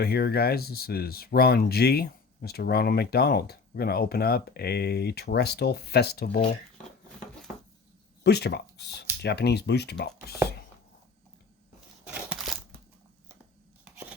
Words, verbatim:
Here guys, this is Ron G, Mister Ronald McDonald. We're going to open up a Terrestrial Festival booster box, Japanese booster box.